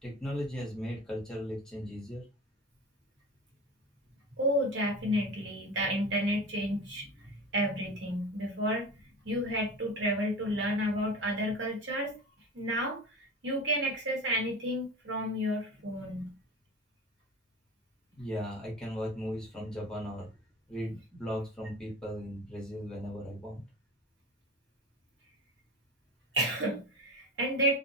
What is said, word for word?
Technology has made cultural exchange easier. Oh, definitely. The internet changed everything. Before, you had to travel to learn about other cultures. Now, you can access anything from your phone. Yeah, I can watch movies from Japan or read blogs from people in Brazil whenever I want. And that